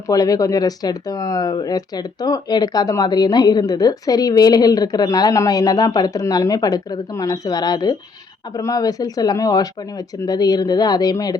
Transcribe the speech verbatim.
போலவே கொஞ்சம் ரெஸ்ட் எடுத்தோம் ரெஸ்ட் எடுத்தோம் எடுக்காத மாதிரியே தான் இருந்தது. சரி வேலைகள் இருக்கிறதுனால நம்ம என்ன தான் படுத்திருந்தாலுமே படுக்கிறதுக்கு மனசு வராது. அப்புறமா வெசல்ஸ் எல்லாமே வாஷ் பண்ணி வச்சுருந்தது இருந்தது அதையுமே எடுத்து